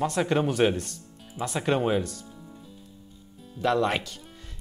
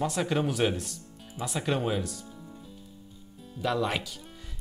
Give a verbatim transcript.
Massacramos eles. Massacramos eles. Dá like.